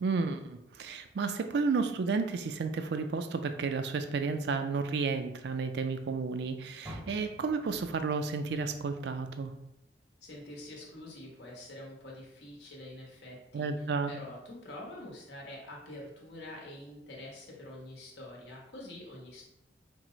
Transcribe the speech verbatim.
Mh. Ma se poi uno studente si sente fuori posto perché la sua esperienza non rientra nei temi comuni, ehm, come posso farlo sentire ascoltato? Sentirsi esclusi può essere un po' difficile in effetti, Eh già. però tu prova a mostrare apertura e interesse per ogni storia, così ogni